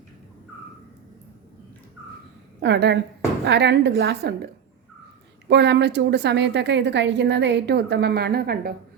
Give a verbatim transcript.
ആ രണ്ട് ഗ്ലാസ് ഉണ്ട്. ഇപ്പോൾ നമ്മൾ ചൂട് സമയത്തൊക്കെ ഇത് കഴിക്കുന്നത് ഏറ്റവും ഉത്തമമാണ്. കണ്ടോ,